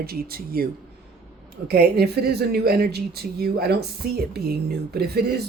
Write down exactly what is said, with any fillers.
energy to you. Okay, and if it is a new energy to you, I don't see it being new, but if it is